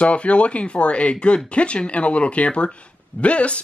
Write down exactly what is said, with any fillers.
So if you're looking for a good kitchen in a little camper, this